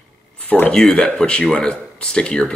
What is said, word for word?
for you, that puts you in a stickier position.